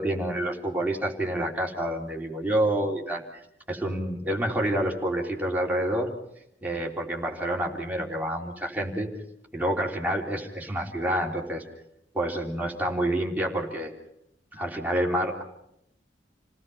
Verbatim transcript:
tienen, los futbolistas tienen la casa donde vivo yo y tal. Es, un, es mejor ir a los pueblecitos de alrededor, eh, porque en Barcelona, primero, que va mucha gente, y luego que al final es, es una ciudad, entonces pues no está muy limpia porque al final el mar